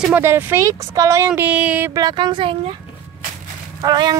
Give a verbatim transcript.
model fix. Kalau yang di belakang sayangnya, kalau yang